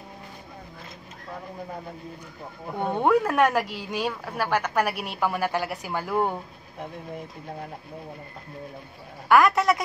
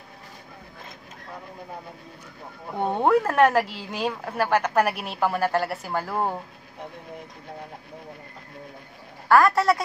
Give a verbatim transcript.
Parang nananaginip ako. Uy, nananaginip. Panaginipan mo na talaga si Malu. Sabi may pinanganak daw, walang takbo lang. Ah, talaga